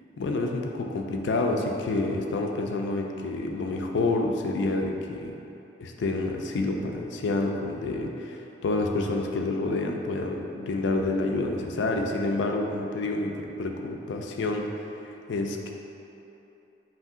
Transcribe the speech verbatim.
Bueno, es un poco complicado, así que estamos pensando en que lo mejor sería de que esté en un asilo para ancianos, donde todas las personas que lo rodean puedan brindarle la ayuda necesaria. Sin embargo, como te digo, mi preocupación es que